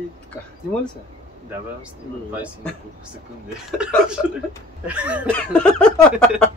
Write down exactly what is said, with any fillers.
Не молится? Давай снимем два синих секунды.